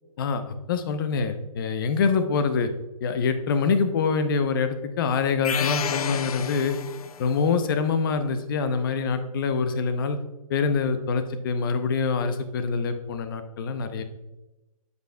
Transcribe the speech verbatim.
ஆ அதான் சொல்றேனே, எ எங்கருந்து போறது? எ எட்டரை மணிக்கு போ வேண்டிய ஒரு இடத்துக்கு ஆறே காலுக்கெல்லாம் போணுங்கிறது ரொம்பவும் சிரமமா இருந்துச்சு. அந்த மாரி நாட்கள்ல ஒரு சில நாள் பேருந்த தொலைச்சுட்டு மறுபடியும் அரசு பேருந்துல போன நாட்கள்லாம் நெறைய